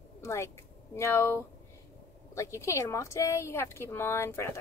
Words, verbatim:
like, no, like, you can't get them off today, you have to keep them on for another